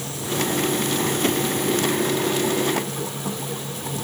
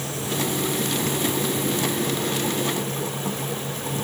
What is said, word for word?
(no speech)